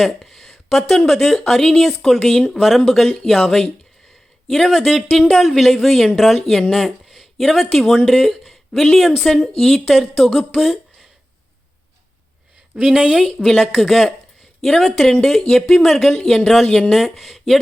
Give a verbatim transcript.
பத்தொன்பது அரினியஸ் கொள்கையின் வரம்புகள் யாவை? இருபது டிண்டால் விளைவு என்றால் என்ன? இருபத்தி ஒன்று வில்லியம்சன் ஈத்தர் தொகுப்பு வினையை விளக்குக. இருபத்தி ரெண்டு எப்பிமர்கள் என்றால் என்ன?